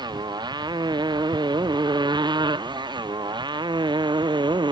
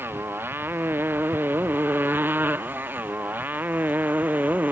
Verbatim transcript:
(no speech)